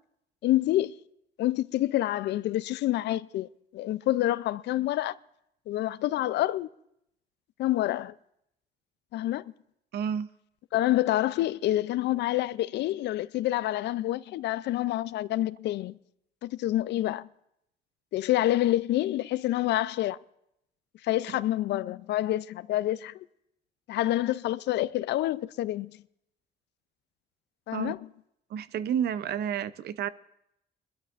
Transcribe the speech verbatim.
أنتِ وأنتِ بتيجي تلعبي، أنتِ بتشوفي معاكِ من كل رقم كام ورقة، ويبقى محطوط على الأرض كام ورقة، فاهمة؟ إمم. وكمان بتعرفي إذا كان هو معاه لعب إيه، لو لقيتيه بيلعب على جنب واحد اعرفي إن هو معهوش على الجنب التاني، فأنتِ تزنقيه بقى، تقفلي عليه من الاتنين بحيث إن هو ما يعرفش يلعب، فيسحب من برّه، فيقعد يسحب، يقعد يسحب، لحد ما أنتِ تخلّصي ورقِك الأول وتكسبي أنتِ. آه، فاهمة؟ محتاجين نبقى تبقي تع